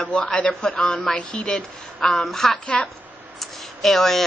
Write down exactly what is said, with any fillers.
I will either put on my heated um, hot cap, and